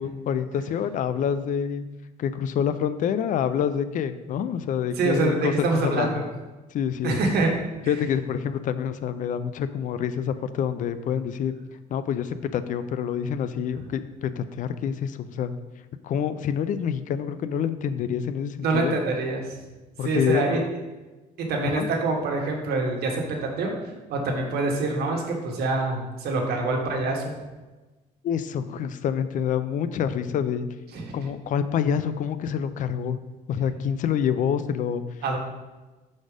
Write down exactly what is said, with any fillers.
Ahorita sí, hablas de que cruzó la frontera, hablas de qué, ¿no? O sea, de Sí, o sea, qué ¿de qué cosa te estamos pasó. hablando? Sí, sí. Fíjate que, por ejemplo, también, o sea, me da mucha como risa esa parte donde pueden decir, no, pues yo sé petateo, pero lo dicen así, ok, petatear, ¿qué es eso? O sea, como si no eres mexicano, creo que no lo entenderías en ese No lo sentido, entenderías. Sí, o sea, porque, y, y también ajá, está como, por ejemplo, el ya se petateó, o también puede decir, no, es que pues ya se lo cargó el payaso. eso justamente me da mucha risa de, como, ¿cuál payaso? ¿Cómo que se lo cargó? O sea, ¿quién se lo llevó? ¿Se lo, ¿A,